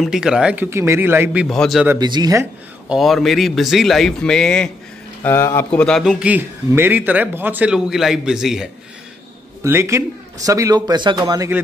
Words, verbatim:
empty कराया क्योंकि मेरी लाइफ भी बहुत ज़्यादा बिजी है और मेरी बिजी लाइफ में आ, आपको बता दूं कि मेरी तरह बहुत से लोगों की लाइफ बिजी है, लेकिन सभी लोग पैसा कमाने के लिए